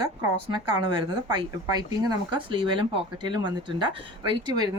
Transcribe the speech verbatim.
Cross നെക്കാണ് വരുന്നത്. Piping നമുക്ക് സ്ലീവിലും പോക്കറ്റിലും വന്നിട്ടുണ്ട്. റേറ്റ് വരുന്നത്